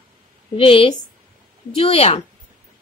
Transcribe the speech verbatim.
with Julia.